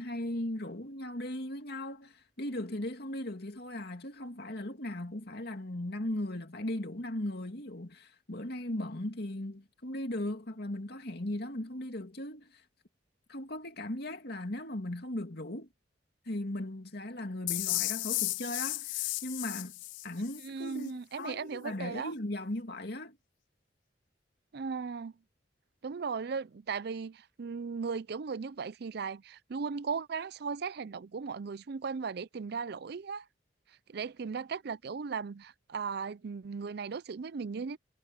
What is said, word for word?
hay rủ nhau đi với nhau, đi được thì đi, không đi được thì thôi à, chứ không phải là lúc nào cũng phải là năm người là phải đi đủ năm người. Ví dụ bữa nay bận thì không đi được, hoặc là mình có hẹn gì đó mình không đi được, chứ không có cái cảm giác là nếu mà mình không được rủ thì mình sẽ là người bị loại ra khỏi cuộc chơi á. Nhưng mà ảnh cứ Ừm, em hiểu, nói em hiểu và vấn để đề ý đó. vòng vòng như vậy á. Ờ, đúng rồi, lư- tại vì ừm, người kiểu người như vậy thì lại luôn cố gắng soi xét hành động của mọi người xung quanh và để tìm ra lỗi á, để tìm ra cách là kiểu làm à, người này đối xử với mình như thế